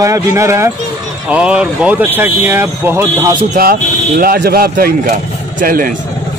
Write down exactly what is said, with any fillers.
Winner हैं और बहुत अच्छा किए हैं, बहुत धांसू था, लाजवाब था इनका चैलेंज।